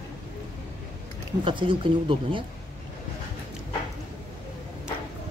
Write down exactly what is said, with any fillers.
Мне кажется, вилка неудобно, нет?